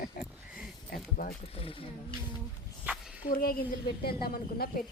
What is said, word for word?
ఎంత బాగా చెప్పాలి. కూరగాయ గింజలు పెట్టి వెళ్దాం అనుకున్నా,